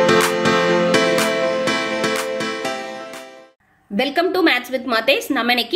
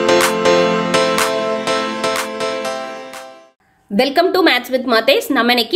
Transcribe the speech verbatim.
Welcome to maths with Madhesh. நம்ம இன்னைக்கு